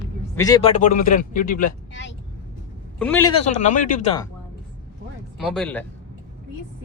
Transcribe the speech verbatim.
விஜய் பாட்டு போடு மித்ரன் யூடியூப்ல. உண்மையிலே தான் சொல்றேன், நம்ம யூடியூப் தான், மொபைல்ல.